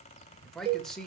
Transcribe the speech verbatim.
If I could see